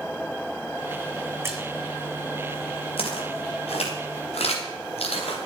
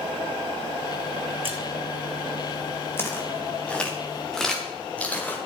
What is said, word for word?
(no speech)